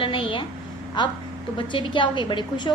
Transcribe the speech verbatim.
नहीं है अब, तो बच्चे भी क्या हो गए, बड़े खुश हो